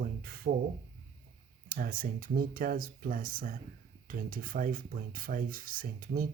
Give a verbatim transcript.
point four uh, centimeters plus uh, twenty-five point five centimeters.